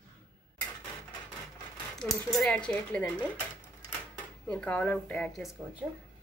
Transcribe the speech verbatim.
నేను sugar add చేయట్లేదండి, మీరు కావాలనుకుంటే యాడ్ చేసుకోవచ్చు.